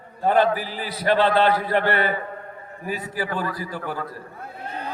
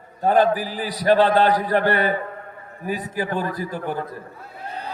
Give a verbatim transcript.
তারা দিল্লি সেবা দাস হিসাবে নিজকে পরিচিত করেছে।